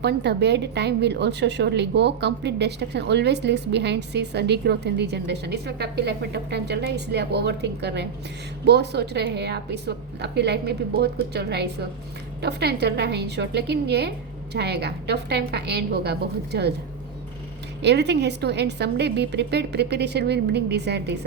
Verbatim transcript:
Point the bed, time will also surely go. Complete destruction always leaves behind sees a degrowth in the generation. इस वक्त आपकी life में tough time चल रहा है, इसलिए आप ओवर थिंक कर रहे हैं, बहुत सोच रहे हैं आप। इस वक्त आपकी लाइफ में भी बहुत कुछ चल रहा है, इस वक्त टफ टाइम चल रहा है इन शॉर्ट, लेकिन ये जाएगा। टफ टाइम का एंड होगा बहुत जल्द। Everything has to and someday, be prepared, preparation will bring desired result.